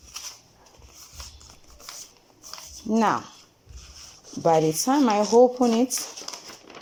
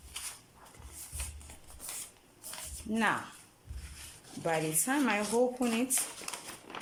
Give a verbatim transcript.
Now, by the time I open it,